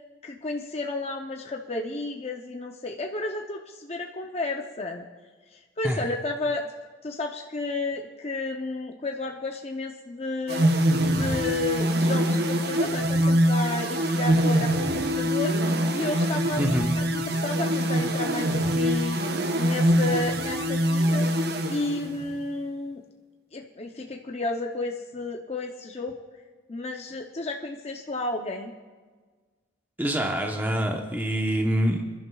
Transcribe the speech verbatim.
que conheceram lá umas raparigas e não sei. Agora já estou a perceber a conversa. Pois, olha, estava. Tu sabes que, que, hum, que o Eduardo gosta imenso de, de, de jogos de computador, não é? Estamos lá a jogar a jogar com o computador e eu estava Uhum. bastante interessada a tentar entrar mais assim nessa, nessa vida e, hum, e, e fiquei curiosa com esse, com esse jogo. Mas eh, tu já conheceste lá alguém? Já, já. E